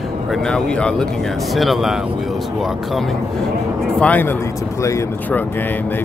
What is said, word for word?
Right now we are looking at Centerline wheels, who are coming finally to play in the truck game. They